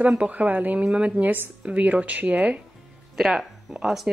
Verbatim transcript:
Vám pochválim, my máme dnes výročie, teda vlastne